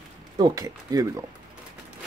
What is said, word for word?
Okay, here we go.